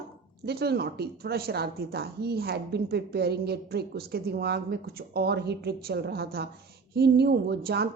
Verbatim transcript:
Little naughty, थोड़ा शरारती था। He had been preparing a trick, उसके दिमाग में कुछ और ही ट्रिक चल रहा था। ही न्यू, वो जानता